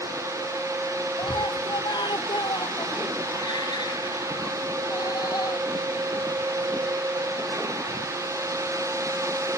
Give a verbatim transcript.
(no speech)